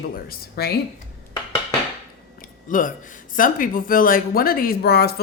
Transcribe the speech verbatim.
handlers, right? Look, some people feel like one of these bras